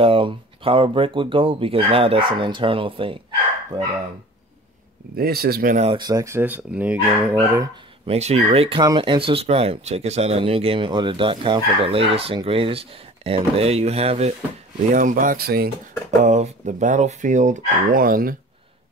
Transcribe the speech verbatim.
um, power brick would go, because now that's an internal thing. But um, this has been Alex Lexus, New Gaming Order. Make sure you rate, comment, and subscribe. Check us out on new gaming order dot com for the latest and greatest. And there you have it, the unboxing of the Battlefield one